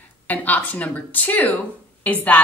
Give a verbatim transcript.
And option number two is that